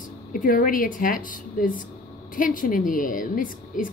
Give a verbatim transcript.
If you're already attached, there's tension in the air, and this is